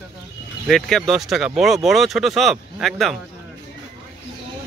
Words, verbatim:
Red cap দশ টাকা, বড় বড় ছোট সব একদম।